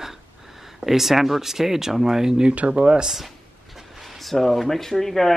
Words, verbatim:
a SandWorks cage on my new Turbo S. So make sure you guys